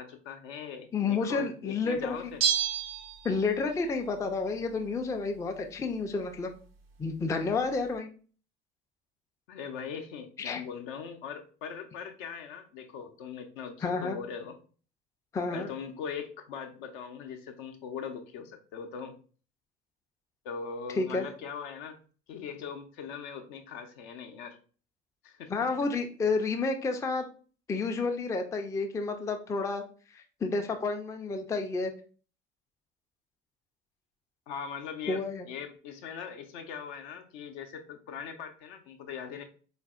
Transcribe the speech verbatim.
चुका है। एक मुझे और देखने जाओ लिटरली फिर। लिटरली नहीं पता था भाई, ये तो न्यूज़ है भाई, बहुत अच्छी न्यूज़ है मतलब। धन्यवाद यार भाई। अरे भाई मैं बोल रहा हूँ। और पर पर क्या है ना, देखो तुम इतना हाँ उत्सुक तो हाँ हो रहे हो, हाँ पर हाँ। तुमको एक बात बताऊंगा जिससे तुम थोड़ा दुखी हो सकते हो। तो तो ठीक है। मतलब क्या हुआ है ना, कि ये जो फिल्म है उतनी खास है नहीं यार। हाँ वो री, रीमेक के साथ यूजुअली रहता ही है कि मतलब थोड़ा डिसअपॉइंटमेंट मिलता ही है। हाँ मतलब ये हुआ है। ये इसमें ना, इसमें क्या हुआ है ना कि जैसे प- पुराने पार्ट थे ना, तुमको तो याद ही रहे।